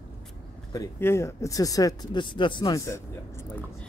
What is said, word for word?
Three. Yeah, yeah. It's a set. That's that's it's nice. A set, yeah. Like